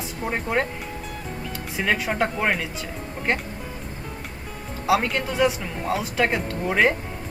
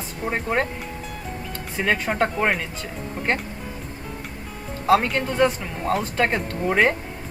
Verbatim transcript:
করে করে সিলেকশনটা করে নিচ্ছে। ওকে, আমি কিন্তু জাস্ট মাউসটাকে ধরে